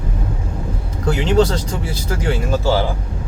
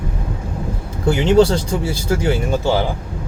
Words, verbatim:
그 유니버설 스튜디오 있는 것도 알아?